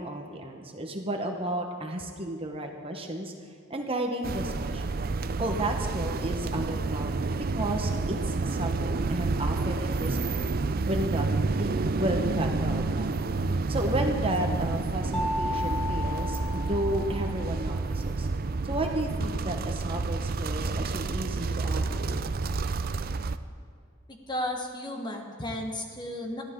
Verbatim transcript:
all the answers. What about asking the right questions and guiding discussion? Well, that skill is underdeveloped because it's subtle and often invisible when done when done well. So when that uh, facilitation fails, though everyone notices. So why do you think that a subtle skills are so easy to operate? Because human tends to